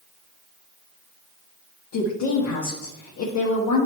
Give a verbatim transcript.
Duke Dean asks if there were one